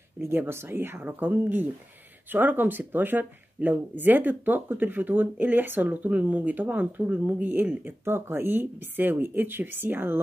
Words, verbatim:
الإجابة الصحيحة رقم ج. سؤال رقم ستاشر، لو زادت طاقة الفوتون ايه اللي يحصل لطول الموجي؟ طبعا طول الموجي يقل، الطاقة E بتساوي اتش في سي على